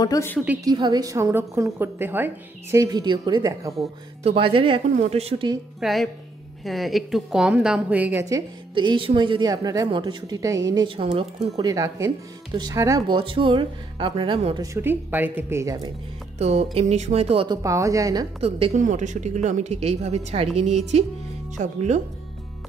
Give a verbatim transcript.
মটরশুঁটি কিভাবে সংরক্ষণ করতে হয় সেই ভিডিও করে দেখাবো। তো বাজারে এখন মটরশুঁটি প্রায় একটু কম দাম হয়ে গেছে। তো এই সময় যদি আপনারা মটরশুঁটিটা এনে সংরক্ষণ করে রাখেন তো সারা বছর আপনারা মটরশুঁটি বাড়িতে পেয়ে যাবেন। তো এমনি সময় তো অত পাওয়া যায় না। তো দেখুন মটরশুঁটিগুলো আমি ঠিক এইভাবে ছাড়িয়ে নিয়েছি সবগুলো।